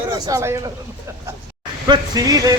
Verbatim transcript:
കൊച്ചിയിലെ